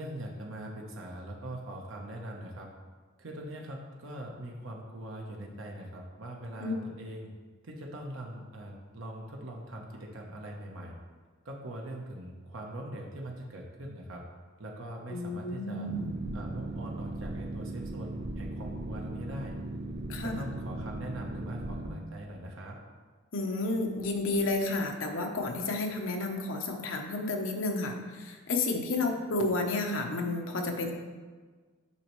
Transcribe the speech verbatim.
อยากจะมาปรึกษาแล้วก็ขอคำแนะนำหน่อยครับคือตอนเนี้ยครับก็มีความกลัวอยู่ในใจนะครับว่าเวลาอืมตนเองที่จะต้องทำอ่าลองทดลองทำกิจกรรมอะไรใหม่ๆก็กลัวเรื่องถึงความล้มเหลวที่มันจะเกิดขึ้นนะครับแล้วก็ไม่อืสามารถที่จะมอ่า move on ออกจากไอ้ตัวเซฟโซนแห่งความกลัวตรงนี้ได้ก็ต้องขค่ะอคำแนะนำหรือว่าขอกำลังใจหน่อยนะครับอืมยินดีเลยค่ะแต่ว่าก่อนที่จะให้คำแนะนำขอสอบถามเพิ่มเติมนิดหนึ่งค่ะไอ้สิ่งที่เรากลัวเนี่ยค่ะมันพอจะเป็น